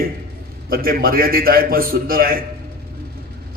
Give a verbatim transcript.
पण ते मर्यादित आहे पण सुंदर आहे.